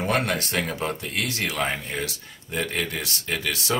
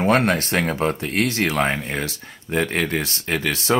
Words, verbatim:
One nice thing about the Easy line is that it is it is so